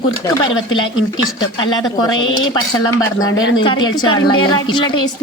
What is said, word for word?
കുറുക്ക് പരുവത്തിലാണ് എനിക്കിഷ്ടം. അല്ലാതെ കുറേ പച്ചവെള്ളം പറഞ്ഞാണ്ട് ഒരു നീട്ടി വെച്ച വെള്ളം.